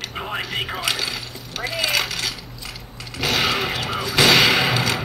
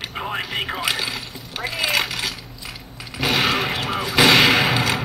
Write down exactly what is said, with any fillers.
Fly decoy. Bring it in.